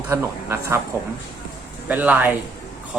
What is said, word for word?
ถนนนะครับผมเป็นลาย